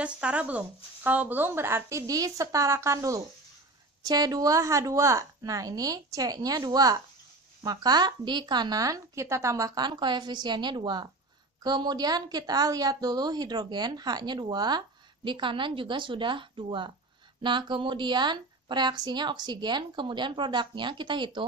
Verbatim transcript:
setara belum? Kalau belum berarti disetarakan dulu. C dua H dua. Nah, ini C-nya dua. Maka di kanan kita tambahkan koefisiennya dua. Kemudian kita lihat dulu hidrogen, H-nya dua. Di kanan juga sudah dua. Nah, kemudian reaksinya oksigen, kemudian produknya kita hitung.